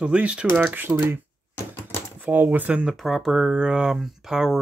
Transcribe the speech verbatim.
So these two actually fall within the proper um, power